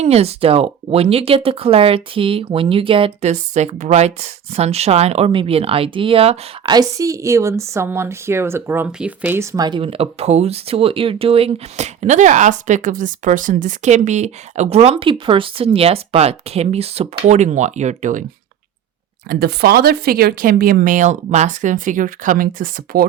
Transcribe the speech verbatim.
thing is though, when you get the clarity, when you get this like bright sunshine or maybe an idea, I see even someone here with a grumpy face might even oppose to what you're doing. Another aspect of this person, this can be a grumpy person, yes, but can be supporting what you're doing. And the father figure can be a male, masculine figure coming to support